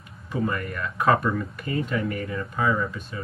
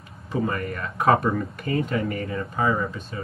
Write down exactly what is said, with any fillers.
put my uh, copper paint I made in a prior episode